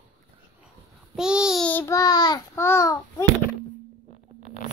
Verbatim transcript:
B for Hobby.